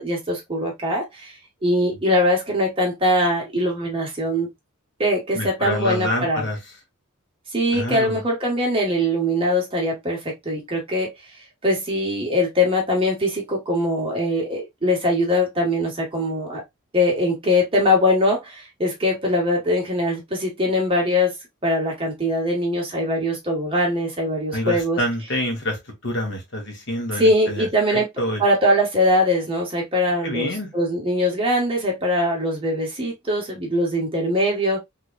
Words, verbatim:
ya está oscuro acá, y y la verdad es que no hay tanta iluminación que que Eh, sea para tan las buena para lámparas. sí, que a lo Claro. mejor cambian el iluminado estaría perfecto, y creo que, pues sí, el tema también físico como, eh, les ayuda también, o sea, como a que en qué tema bueno, es que, pues, la verdad, en general, pues sí tienen varias para la cantidad de niños, hay varios toboganes, hay varios Hay juegos. bastante infraestructura, me estás diciendo, en Sí, ese y también hay p aspecto. para todas las edades, ¿no? O sea, hay para Qué los bien. los niños grandes, hay para los bebecitos, y los de intermedio.